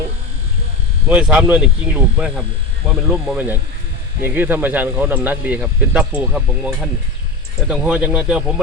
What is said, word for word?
หน่วยสามหน่วยนี่กิ่งลูกมากครับว่ามันลุ่มว่ามันอย่างนี่คือธรรมชาติของเขาดำนักดีครับเป็นตะปูครับผมมองท่านไม่ต้องห่อจังเลยเจอผม